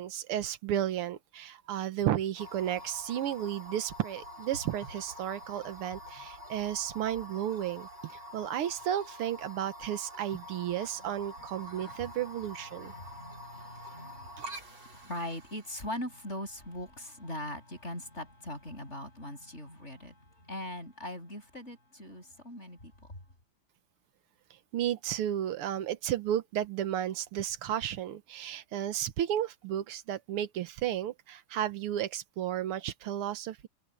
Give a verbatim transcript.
is brilliant. Uh, the way he connects seemingly disparate, disparate historical event is mind-blowing. Well, I still think about his ideas on cognitive revolution. Right, it's one of those books that you can't stop talking about once you've read it. And I've gifted it to so many people. Me too. Um, it's a book that demands discussion. Uh, speaking of books that make you think, have you explored much philosophy?